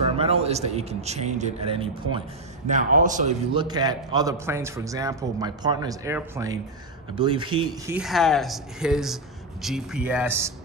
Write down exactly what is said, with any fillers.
Experimental is that you can change it at any point. Now, also, if you look at other planes, for example, my partner's airplane, I believe he, he has his G P S